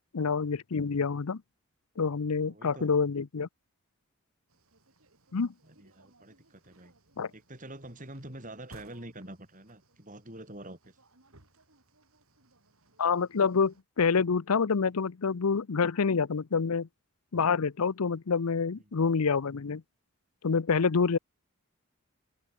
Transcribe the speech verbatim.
अलावा ये स्कीम दिया हुआ था, तो हमने वही काफ़ी तो। लोगों ने किया। हम्म। अरे यार बड़ी दिक्कत है भाई। एक तो चलो कम से कम तुम्हें ज्यादा ट्रैवल नहीं करना पड़ रहा है ना, कि बहुत दूर है तुम्हारा ऑफिस। हाँ मतलब पहले दूर था, मतलब मैं तो मतलब घर से नहीं जाता, मतलब मैं बाहर रहता हूँ, तो मतलब मैं हम्म। रूम लिया हुआ है मैंने। तो मैं पहले दूर